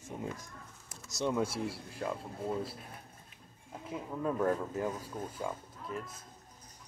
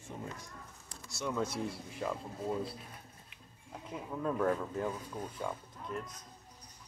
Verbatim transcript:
So much, so much easier to shop for boys. I can't remember ever being able to school shop with the kids.